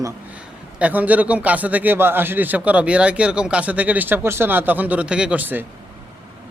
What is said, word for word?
না। এখন যেরকম কাছে থেকে আসে ডিস্টার্ব করা, এর আগে এরকম কাছে থেকে ডিস্টার্ব করছে না, তখন দূরে থেকে করছে।